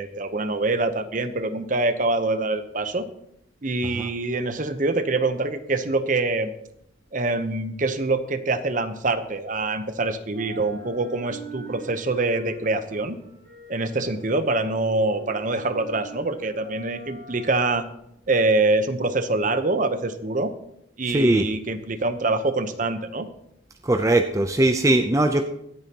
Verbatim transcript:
de alguna novela también, pero nunca he acabado de dar el paso. Y Ajá. en ese sentido te quería preguntar qué es lo que, eh, qué es lo que te hace lanzarte a empezar a escribir, o un poco cómo es tu proceso de, de creación en este sentido para no, para no dejarlo atrás, ¿no? Porque también implica, eh, es un proceso largo, a veces duro, y sí. que implica un trabajo constante, ¿no? Correcto, sí, sí. No, yo